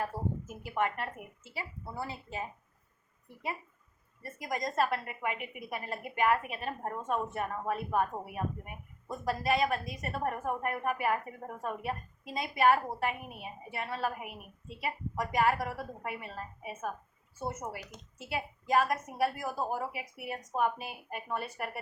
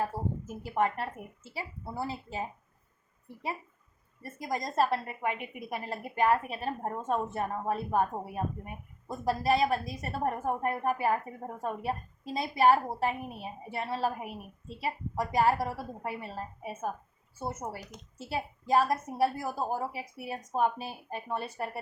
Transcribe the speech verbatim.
तो जिनके पार्टनर थे, ठीक है, उन्होंने किया है, ठीक है, जिसकी वजह से आप अनरिक्वाइटेड फील करने लगे। प्यार से कहते हैं ना, भरोसा उठ जाना वाली बात हो गई आपके में। उस बंदे या बंदी से तो भरोसा उठा ही उठा, प्यार से भी भरोसा उठ गया कि नहीं प्यार होता ही नहीं है, जेन्युइन लव है ही नहीं, ठीक है, और प्यार करो तो धोखा ही मिलना है, ऐसा सोच हो गई थी, ठीक है। या अगर सिंगल भी हो तो औरों के एक्सपीरियंस को आपने एक्नॉलेज कर